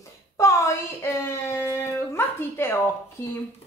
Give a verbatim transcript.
Poi eh, matite occhi,